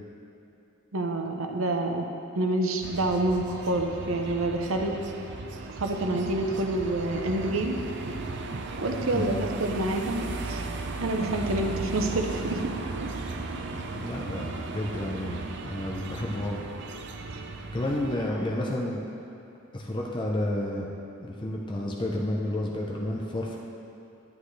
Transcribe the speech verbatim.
لا ده انا ماليش دعوه بيهم خالص، يعني انا دخلت صحابي كانوا عايزين يدخلوا اند جيم، قلت يلا ادخل معاهم. انا دخلت نمت في نص الفيلم. لا ده بجد يعني انا بحب نار كمان. يعني مثلا اتفرجت على الفيلم بتاع سبايدر مان اللي هو سبايدر مان فار